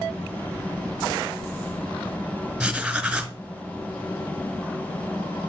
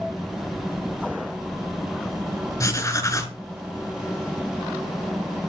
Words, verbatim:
(no speech)